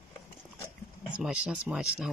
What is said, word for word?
Смачно, смачно.